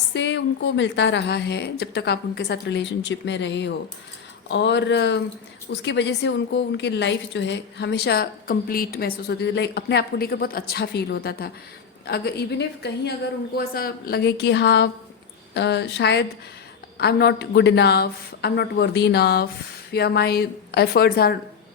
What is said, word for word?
से उनको मिलता रहा है जब तक आप उनके साथ रिलेशनशिप में रहे हो, और उसकी वजह से उनको उनकी लाइफ जो है हमेशा कंप्लीट महसूस होती थी, लाइक अपने आप को लेकर बहुत अच्छा फील होता था। अगर इवन इफ कहीं अगर उनको ऐसा लगे कि हाँ आ, शायद I am not good enough, I am not worthy enough, या माई एफर्ट्स आर